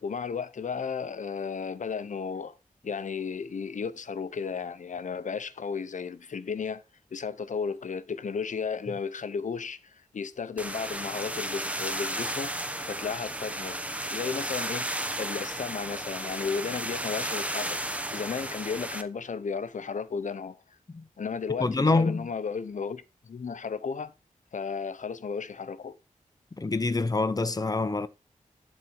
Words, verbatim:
ومع الوقت بقى آه، بدأ إنه يعني ي- يكسر وكده، يعني يعني ما بقاش قوي زي في البنية بسبب تطور الك- التكنولوجيا اللي ما بتخليهوش يستخدم بعض المهارات اللي في اللي في جسمه، فتلاقيها اتدمر. زي مثلا إيه، السمع مثلا، يعني ودانك ديت ما بقاش بتتحرك. زمان كان بيقول لك إن البشر بيعرفوا يحركوا ودانهم، إنما دلوقتي بسبب إن ودانهم. هما ما بقوا- ما بقوش يحركوها، فخلاص ما بقوش يحركوها. جديد الحوار ده الصراحة أول مرة.